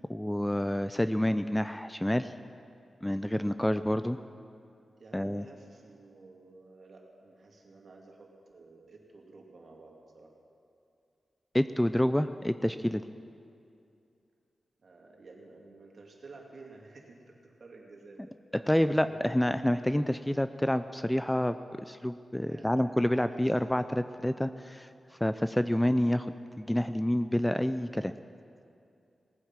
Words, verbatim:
وساديو ماني جناح شمال من غير نقاش برضو. يعني آه، حاسس انه لا، انا حاسس ان انا عايز احط ايتو ودروجبا مع بعض بصراحة. ايتو ودروجبا، ايه التشكيلة دي؟ آه، يعني ما ما انت مش هتلعب فيها يعني انت بتختار انجازات. طيب لا، احنا احنا محتاجين تشكيلة بتلعب بصريحة باسلوب العالم كله بيلعب بيه أربعة تلاتة تلاتة. ف- فساديو ماني ياخد الجناح اليمين بلا اي كلام.